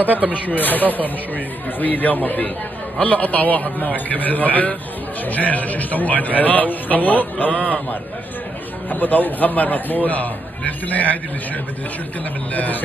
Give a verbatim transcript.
بطاطا مشوية، بطاطا مشوية مشوية اليوم ما في. هلا قطع واحد معه كمان دجاج، دجاج طاووق عندنا. اه طاووق؟ اه محمر. حبة طاووق محمر مطمور؟ لا، قلت لنا هيدي اللي شلت لنا بال